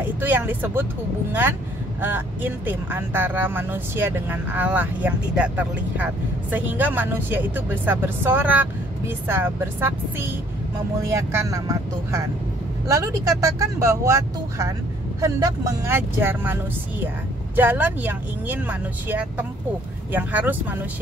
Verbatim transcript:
Itu yang disebut hubungan uh, intim antara manusia dengan Allah yang tidak terlihat, sehingga manusia itu bisa bersorak, bisa bersaksi, memuliakan nama Tuhan. Lalu dikatakan bahwa Tuhan hendak mengajar manusia jalan yang ingin manusia tempuh, yang harus manusia